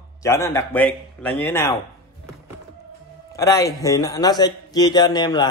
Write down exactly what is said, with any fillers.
trở nên đặc biệt là như thế nào. Ở đây thì nó sẽ chia cho anh em là